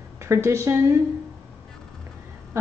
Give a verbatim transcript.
tradition